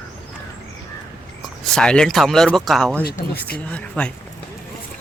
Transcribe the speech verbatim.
Silent थांबल्यावर बघ का आवाज येतो मस्त यार भाई.